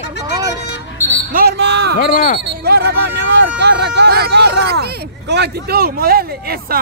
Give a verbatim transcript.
Por favor. Norma. Norma. Corra, mi amor, corra, corra, corra. Con actitud, modele, esa.